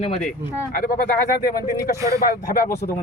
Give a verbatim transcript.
मध्ये अरे बाबा दहा हजार दे म्हणते निकष धाब्यावर बसवतो.